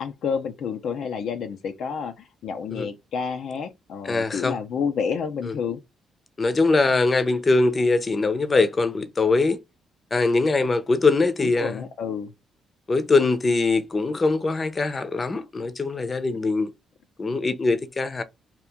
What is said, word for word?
Ăn cơm bình thường thôi hay là gia đình sẽ có nhậu Ừm hứm. nhẹt, ca hát, ờ, À, kiểu không. là, vui vẻ hơn bình Ừm. thường? Nói chung là ngày bình thường thì, à, chỉ nấu như vậy, còn buổi tối, à, những ngày mà cuối tuần ấy Cuối thì, tuần à, á, ừ. cuối tuần thì cũng không có hay ca hát lắm. Nói chung là gia đình mình cũng ít người thích ca hát.